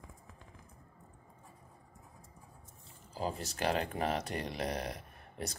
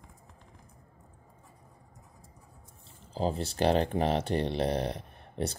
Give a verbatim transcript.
Och vi ska räkna till, vi ska